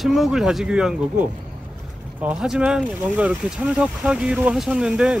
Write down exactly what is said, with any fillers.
친목을 다지기 위한 거고 어, 하지만 뭔가 이렇게 참석하기로 하셨는데